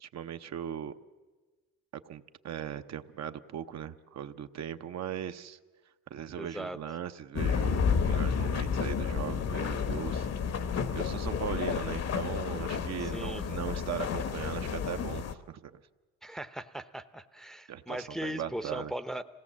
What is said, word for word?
Ultimamente eu acom- é, tenho acompanhado pouco, né? Por causa do tempo, mas às vezes eu vejo os Exato. lances, vejo os melhores momentos aí dos jogos, vejo os gols. Eu sou São Paulino, né? Então acho que não, Sim. não estar acompanhando acho que até é bom. A Mas situação que tá isso, pô, São embaçada. Paulo.